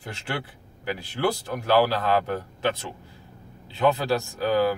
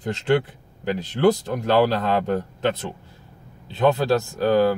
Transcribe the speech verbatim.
für Stück, wenn ich Lust und Laune habe, dazu. Ich hoffe, dass äh,